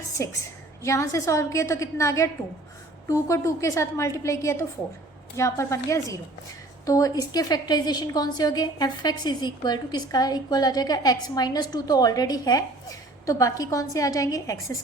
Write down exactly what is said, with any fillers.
Six, यहाँ से solve किया तो कितना आ गया टू, टू को टू के साथ मल्टीप्लाई किया तो फोर, यहाँ पर बन गया ज़ीरो। तो इसके फैक्टराइजेशन कौन से हो गए, F x is equal to किसका इक्वल आ जाएगा, एक्स माइनस टू तो ऑलरेडी है, तो बाकी कौन से आ जाएंगे, एक्स